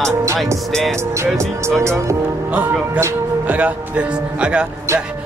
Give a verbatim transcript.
Nightstand. Ready? I got, uh, got, I got this, I got that.